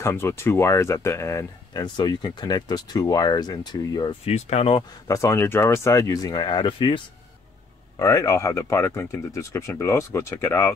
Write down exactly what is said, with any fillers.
comes with two wires at the end, and so you can connect those two wires into your fuse panel that's on your driver's side using an add a fuse. Alright, I'll have the product link in the description below, so go check it out.